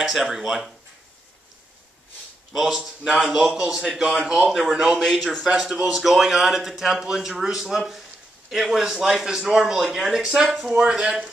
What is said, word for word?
Everyone. Most non-locals had gone home. There were no major festivals going on at the temple in Jerusalem. It was life as normal again, except for that